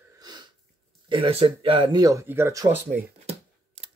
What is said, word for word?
And I said, uh, Neil, you got to trust me.